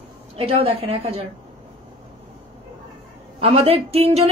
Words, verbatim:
এটাও দেখেন এক হাজার। আমাদের তিনজনের